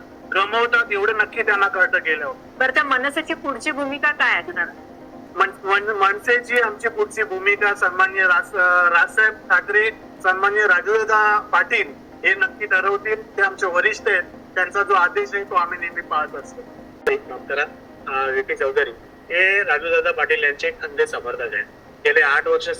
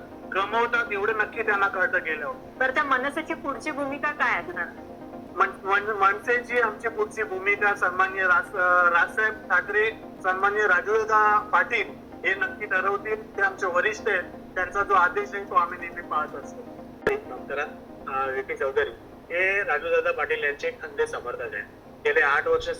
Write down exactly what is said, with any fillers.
रमवतात एवढं नक्की त्यांना कळतं गेल्यावर. बरं, त्या मनसेची पुढची भूमिका काय असणार? मनसेची आमची पुढची भूमिका सन्माननीय राजसाहेब ठाकरे, सन्माननीय राजूदादा पाटील हे नक्की ठरवतील. ते आमचे वरिष्ठ आहेत, त्यांचा जो आदेश आहे तो आम्ही नेहमी पाळत असतो. विखे चौधरी हे राजूदादा पाटील यांचे खंदे समर्थक आहेत. गेले आठ वर्ष